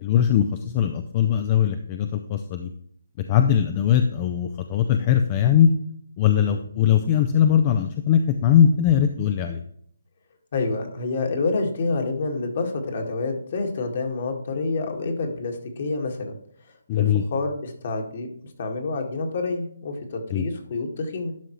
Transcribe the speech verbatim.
الورش المخصصة للأطفال بقى ذوي الاحتياجات الخاصة دي، بتعدِّل الأدوات أو خطوات الحرفة يعني والّا لو ولو في أمثلة برضه على أنشطة نجحت معاهم كده يا ريت تقول لي عليها؟ أيوه، هي الورش دي غالبًا بتبسط الأدوات زي استخدام مواد طرية أو إبر بلاستيكية مثلًا، في جميل، الفخار بيستعج بيستعملوا عجينة طرية، وفي إمم. التطريز خيوط تخينة.